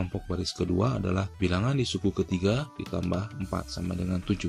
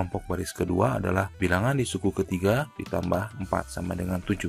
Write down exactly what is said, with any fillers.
Kelompok baris kedua adalah bilangan di suku ketiga ditambah empat sama dengan tujuh.